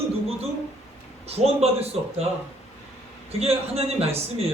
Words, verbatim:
누구도 구원받을 수 없다. 그게 하나님 말씀이에요.